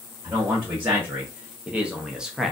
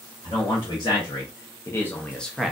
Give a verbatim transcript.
I don't want to exaggerate. It is only a scratch.